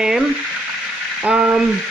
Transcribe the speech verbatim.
Um,